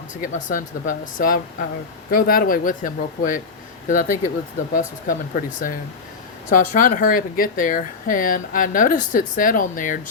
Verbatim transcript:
to get my son to the bus. So I'll, I'll go that way with him real quick because I think it was the bus was coming pretty soon. So I was trying to hurry up and get there, and I noticed it said on there